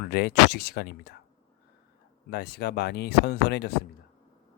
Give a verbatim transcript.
오늘의 주식 시간입니다. 날씨가 많이 선선해졌습니다.